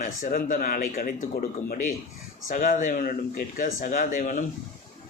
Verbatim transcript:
சிறந்த நாளை கணித்து கொடுக்கும்படி சகாதேவனிடம் கேட்க சகாதேவனும்